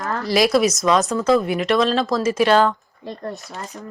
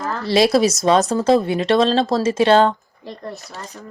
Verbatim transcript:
లేక విశ్వాసముతో వినుట వలన పొందితిరా? లేక విశ్వాసం